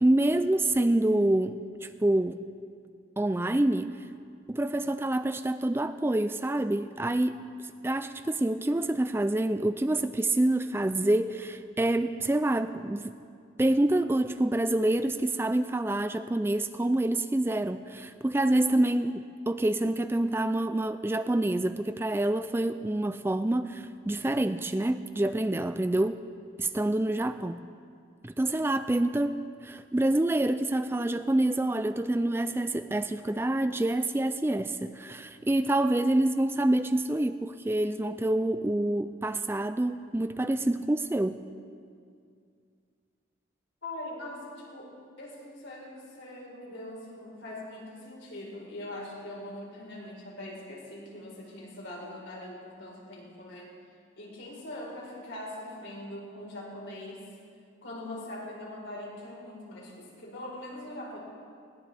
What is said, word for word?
mesmo sendo, tipo, online, o professor tá lá pra te dar todo o apoio, sabe? Aí, eu acho que, tipo assim, o que você tá fazendo, o que você precisa fazer é, sei lá, pergunta, tipo, brasileiros que sabem falar japonês como eles fizeram. Porque às vezes também, ok, você não quer perguntar uma, uma japonesa, porque pra ela foi uma forma diferente, né, de aprender. Ela aprendeu estando no Japão. Então, sei lá, pergunta brasileiro que sabe falar japonês, olha, eu tô tendo essa, essa, essa dificuldade, essa e essa e essa. E talvez eles vão saber te instruir, porque eles vão ter o, o passado muito parecido com o seu. Ai, nossa, tipo, esse conselho que você me deu, assim, faz muito sentido. E eu acho que eu momentaneamente até esqueci que você tinha estudado mandarim por tanto tempo, né? E quem sou eu para ficar sofrendo com japonês quando você aprendeu mandarim, que é muito mais difícil? Porque pelo menos no Japão